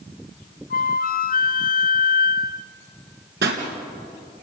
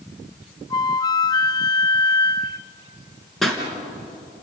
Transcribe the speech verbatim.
(no speech)